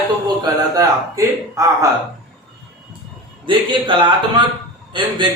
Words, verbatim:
तो वो कहलाता है आपके आहार। देखिए कलात्मक एवं